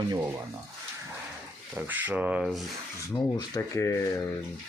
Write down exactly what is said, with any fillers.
броньована. Так що, знову ж таки,